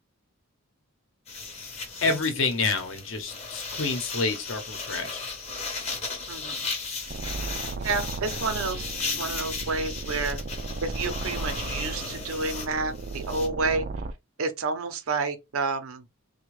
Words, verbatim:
everything now and just clean slate, start from scratch. Mm-hmm. Yeah, it's one of those one of those ways where if you're pretty much used to doing math the old way, it's almost like um